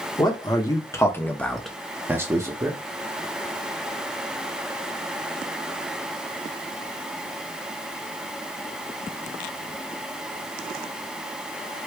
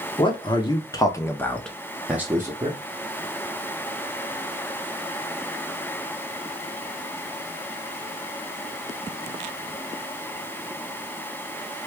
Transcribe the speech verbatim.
"What are you talking about?" asked Lucifer.